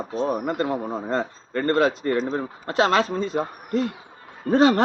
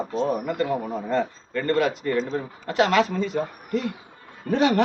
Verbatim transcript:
அப்போ என்ன தெரியுமா பண்ணுவானுங்க ரெண்டு பேரும் அடிச்சுட்டு ரெண்டு பேரும் மச்சான் மேட்ச் முடிஞ்சிச்சா? ஏய் என்னடா